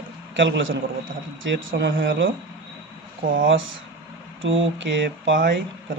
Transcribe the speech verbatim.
Calculation করবো। তাহলে Z সমান হয়ে গেল কস টু কে পাই